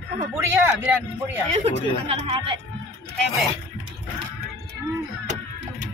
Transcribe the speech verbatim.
Buria, bilang buria. Buria. Hebat.